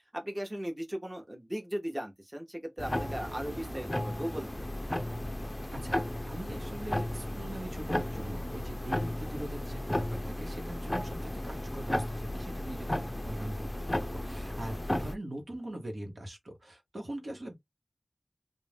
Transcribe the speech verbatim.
আপনি কি আসলে নির্দিষ্ট কোনো দিক যদি জানতে চান, সেক্ষেত্রে আপনাকে আরো বিস্তারিতভাবেও বলতে পারি। আচ্ছা, আমি আসলে স্মরণ আমি ছোটার জন্য ওই যে দেরি প্রতিরোধের যে ব্যাপার থাকে সেটার জন্য সবচেয়ে কার্যকর প্রস্তুতি কি সেটা নিয়ে যদি আমাকে বলেন আমি বলতে পারবো। আর ধরেন নতুন কোনো ভেরিয়েন্ট আসলো, তখন কি আসলে